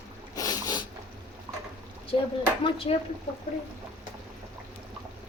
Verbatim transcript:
చేపలు మా చేపలు పప్పుడు